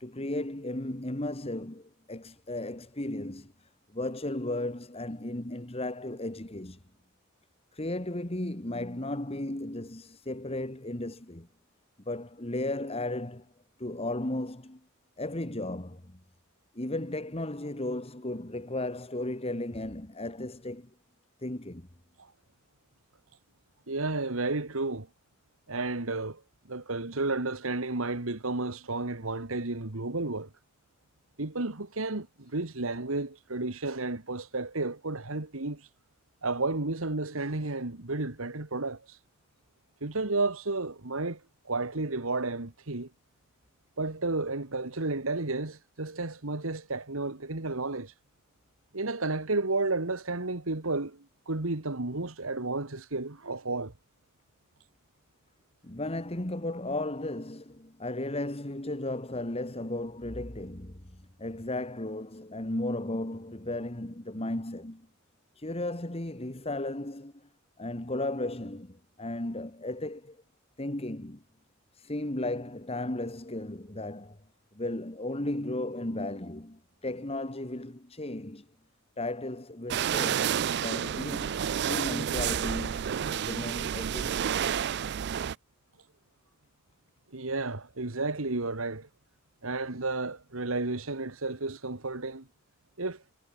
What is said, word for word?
to create im- immersive ex- uh, experience, virtual worlds, and in interactive education. Creativity might not be the separate industry, but layer added to almost every job. Even technology roles could require storytelling and artistic thinking. Yeah, very true. And uh, the cultural understanding might become a strong advantage in global work. People who can bridge language, tradition, and perspective could help teams avoid misunderstanding and build better products. Future jobs uh, might quietly reward empathy, but uh, and cultural intelligence just as much as techno- technical knowledge. In a connected world, understanding people could be the most advanced skill of all. When I think about all this, I realize future jobs are less about predicting exact roles and more about preparing the mindset. Curiosity, resilience, and collaboration and ethic thinking seem like a timeless skill that will only grow in value. Technology will change, titles will shift, but hu- human qualities remain everything. Yeah, exactly, you are right. And the realization itself is comforting. If